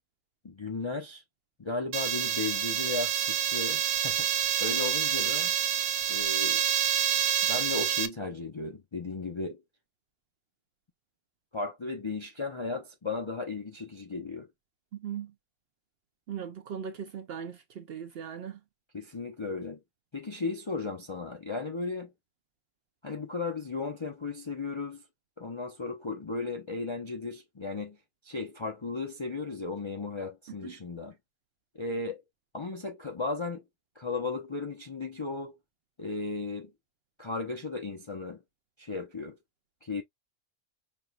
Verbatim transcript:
Günler galiba beni bezdirdi veya sıktı. Öyle olunca da eee, ben de o şeyi tercih ediyorum. Dediğin gibi farklı ve değişken hayat bana daha ilgi çekici geliyor. Hı hı. Ya, bu konuda kesinlikle aynı fikirdeyiz yani. Kesinlikle öyle. Peki şeyi soracağım sana. Yani böyle hani bu kadar biz yoğun tempoyu seviyoruz. Ondan sonra ko- böyle eğlencedir. Yani şey farklılığı seviyoruz ya o memur Hı hayatının hı. dışında. Ee, ama mesela ka- bazen kalabalıkların içindeki o e, kargaşa da insanı şey yapıyor. Keyif.